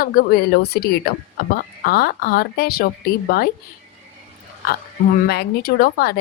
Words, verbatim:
നമുക്ക് വെലോസിറ്റി കിട്ടും. അപ്പോൾ ആ R dash of T by magnitude of R